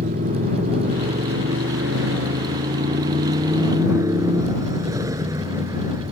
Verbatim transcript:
(no speech)